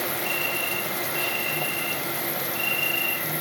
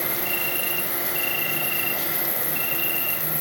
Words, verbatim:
(no speech)